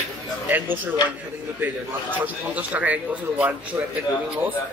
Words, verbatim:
এক বছরের ওয়ারেন্টির সাথে কিন্তু পেয়ে যাবেন মাত্র ছয়শো পঞ্চাশ টাকা এক বছরের ওয়ারেন্টি সহ একটা গেমিং মাউস।